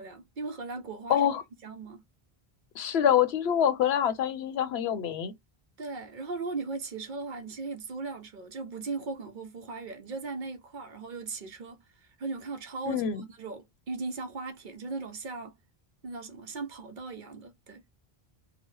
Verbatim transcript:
因为荷兰果花是郁哦，金香嘛。是的，我听说过荷兰好像郁金香很有名。对，然后如果你会骑车的话，你其实可以租辆车，就不进霍肯霍夫花园，你就在那一块儿，然后又骑车，然后你会看到超级多嗯，那种郁金香花田，就是那种像那叫什么，像跑道一样的。对，